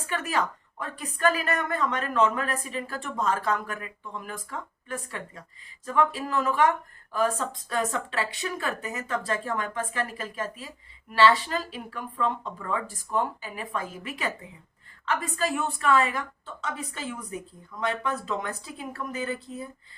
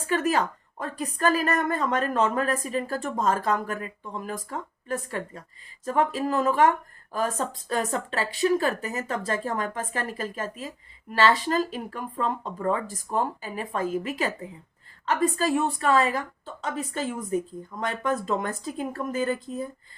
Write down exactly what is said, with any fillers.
कर दिया, और किसका लेना है हमें, हमारे नॉर्मल रेसिडेंट का जो बाहर काम कर रहे हैं, तो हमने उसका प्लस कर दिया। जब आप इन दोनों का सब सब्ट्रैक्शन करते हैं तब जाके हमारे पास क्या निकल के आती है, नेशनल इनकम फ्रॉम अब्रॉड, जिसको हम एन एफ आई ए भी कहते हैं। अब इसका यूज कहाँ आएगा, तो अब इसका यूज देखिए, हमारे पास डोमेस्टिक इनकम दे रखी है,